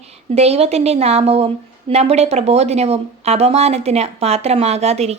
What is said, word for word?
ദൈവത്തിൻ്റെ നാമവും നമ്മുടെ പ്രബോധനവും അപമാനത്തിന് പാത്രമാകാതിരിക്കട്ടെ.